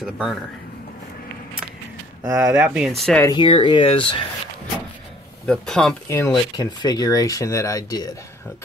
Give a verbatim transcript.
to the burner. Uh, that being said, here is the pump inlet configuration that I did.